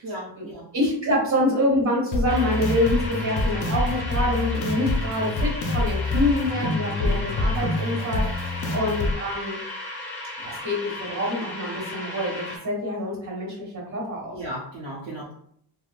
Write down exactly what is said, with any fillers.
Ja, ja. Ich klappe sonst irgendwann zusammen, meine Lebensgefährtin ist auch nicht grade nicht grade fit von den Knien her, die hatte einen Arbeitsunfall und, ähm, das geht nicht, wir brauchen auch mal 'n bisschen Ruhe. Selbstverständlich hat bei uns kein menschlicher Körper aus. Ja, genau, genau.